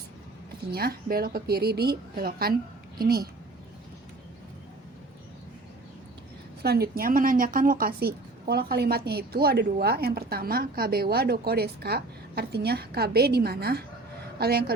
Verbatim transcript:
artinya belok ke kiri di belokan ini. Selanjutnya menanyakan lokasi. Pola kalimatnya itu ada dua. Yang pertama, K B wa doko desu ka, artinya K B di mana. Atau yang kedua,